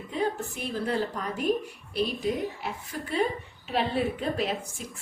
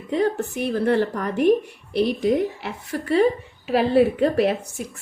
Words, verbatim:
இருக்குது. அப்போ சி வந்து அதில் பாதி எயிட்டு, எஃப்க்கு டுவெல் இருக்குது. இப்போ எஃப் சிக்ஸ்